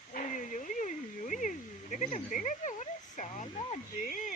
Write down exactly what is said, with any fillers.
দেখেছো দেখেছো ওরে সালা রে।